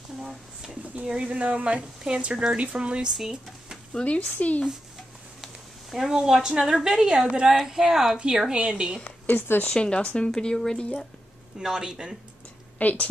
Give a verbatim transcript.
I'm gonna sit here, even though my pants are dirty from Lucy. Lucy. And we'll watch another video that I have here handy. Is the Shane Dawson video ready yet? Not even. eighteen